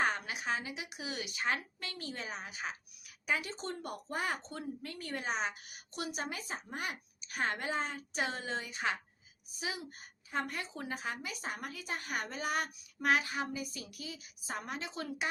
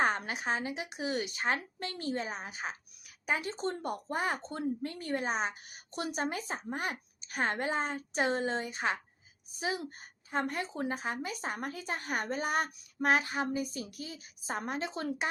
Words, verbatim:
สามนะคะนั่นก็คือฉันไม่มีเวลาค่ะการที่คุณบอกว่าคุณไม่มีเวลาคุณจะไม่สามารถหาเวลาเจอเลยค่ะซึ่งทำให้คุณนะคะไม่สามารถที่จะหาเวลามาทำในสิ่งที่สามารถให้คุณ